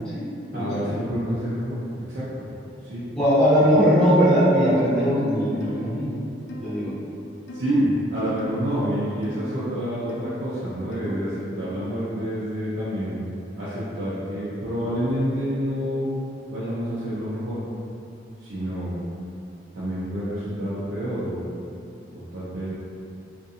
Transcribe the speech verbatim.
Sí, para hacer un buen consejo, exacto, sí. O a o a lo mejor no, ¿verdad? Y aprendemos con el con el camino, yo digo. Sí, a lo mejor no, y y esa es otra otra cosa, ¿no? De de aceptar la muerte, es de también aceptar que probablemente no vayamos a hacerlo mejor, sino también puede resultar peor, o o tal vez